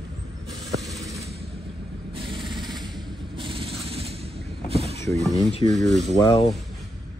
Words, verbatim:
Show you the interior as well.